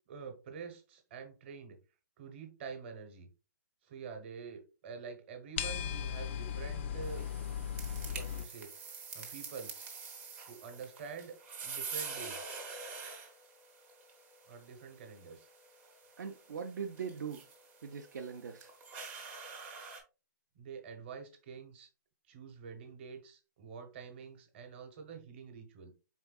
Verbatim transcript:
uh, pressed and trained to read time energy. So yeah, they uh, like everyone who has different uh, what to say uh, people who understand different days or different calendars. And what did they do with these calendars? They advised kings choose wedding dates, war timings, and also the healing ritual.